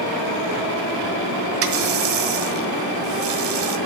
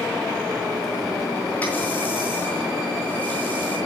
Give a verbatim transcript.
(no speech)